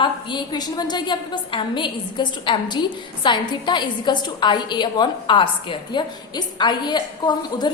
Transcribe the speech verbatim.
आप ये इक्वेशन बन जाएगी आपके पास M A is equal to M G sine theta is equal to I A upon are square. Clear? इस आई ए को हम उधर